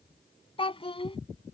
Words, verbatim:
Daddy.